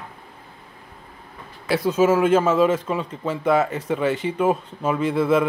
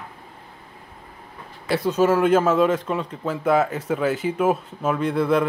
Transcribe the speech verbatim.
Estos fueron los llamadores con los que cuenta este raycito. No olvides darle